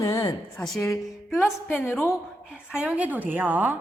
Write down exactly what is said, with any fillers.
는 사실 플러스 펜으로 사용해도 돼요.